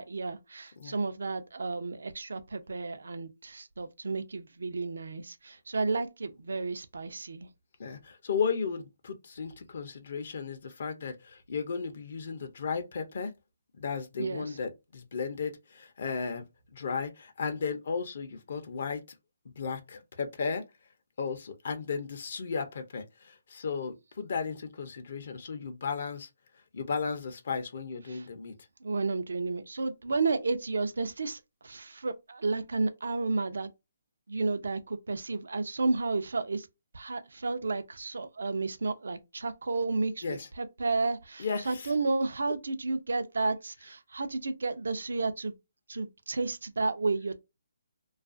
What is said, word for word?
yeah, yeah. some of that um extra pepper and stuff to make it really nice. So I like it very spicy. Yeah. So what you would put into consideration is the fact that you're going to be using the dry pepper. That's the yes. one that is blended uh, dry. And then also you've got white, black pepper also. And then the suya pepper. So put that into consideration. So you balance you balance the spice when you're doing the meat. When I'm doing the meat. So when I ate yours, there's this fr- like an aroma that, you know, that I could perceive. And somehow it felt it's felt like so um it smelled like charcoal mixed yes. with pepper. Yes. So I don't know, how did you get that? How did you get the suya to to taste that way? You're